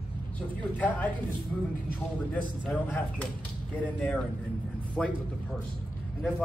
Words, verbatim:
So if you attack, I can just move and control the distance. I don't have to get in there and, and, and fight with the person. And if